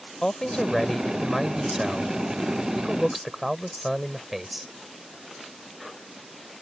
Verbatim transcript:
All things are ready, it might be so. Eagle looks the cloudless sun in the face.